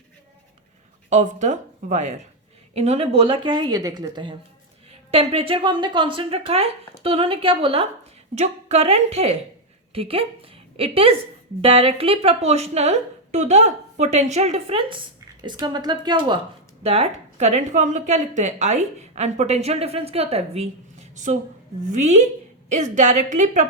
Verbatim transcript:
Of the wire. इन्होंने बोला क्या है ये देख लेते हैं। टेम्परेचर को हमने कांस्टेंट रखा है, तो उन्होंने क्या बोला, जो करंट है, ठीक है, it is directly proportional to the potential difference. इसका मतलब क्या हुआ, दैट करंट को हम लोग क्या लिखते हैं, आई, एंड पोटेंशियल डिफरेंस क्या होता है, we. So we is directly